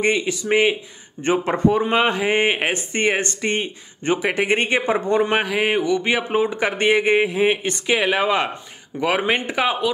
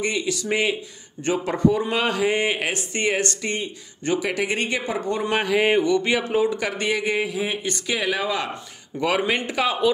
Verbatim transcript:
इसमें जो परफॉर्मा हैं एस सी एस टी जो कैटेगरी के परफॉर्मा हैं वो भी अपलोड कर दिए गए हैं। इसके अलावा गवर्नमेंट का और